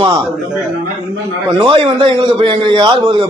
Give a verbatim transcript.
நோய் வந்தா எங்களுக்கு எங்களுக்கு யார்